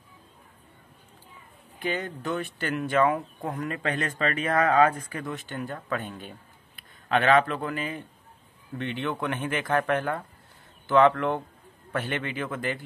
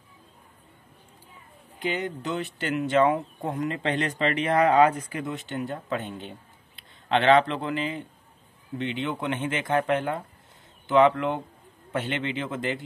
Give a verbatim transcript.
के दो स्टेंजाओं को हमने पहले से पढ़ लिया है, आज इसके दो स्टेंजा पढ़ेंगे। अगर आप लोगों ने वीडियो को नहीं देखा है पहला, तो आप लोग पहले वीडियो को देख